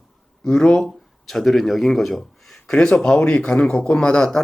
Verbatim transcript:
저들은 여긴 거죠. 그래서 바울이 가는 곳곳마다